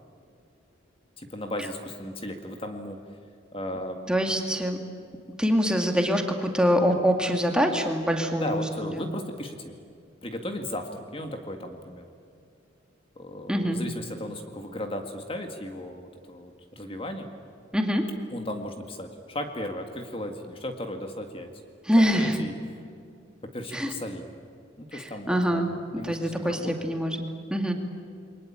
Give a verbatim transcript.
Типа на базе искусственного интеллекта. Вы там ему, э То есть, э, ты ему за задаешь какую-то о общую задачу, Да, большую, вот, что э, ли? вы просто пишете: "Приготовить завтрак". И он такой там, например, э, в Мгм. зависимости от того, насколько вы градацию ставите его вот этого вот разбивания, Мгм. он там может написать: "Шаг первый- открыть холодильник. Шаг второй- достать яйца. Шаг третий- поперчить, посолить". Ну, то есть там вот Ага. Ну, то есть до такой инстинктивно работает. степени может. Мгм.